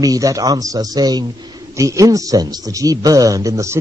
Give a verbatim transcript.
me that answer, saying, the incense that ye burned in the city